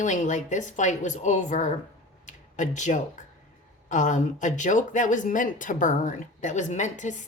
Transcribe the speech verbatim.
feeling like this fight was over a joke. Um, a joke that was meant to burn, that was meant to